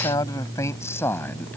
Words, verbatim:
sound of a faint sigh that